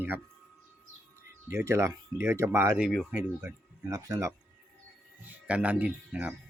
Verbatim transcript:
นี่ครับเดี๋ยวจะเราเดี๋ยวจะมารีวิวให้ดูกันนะครับสำหรับการดันดินนะครับ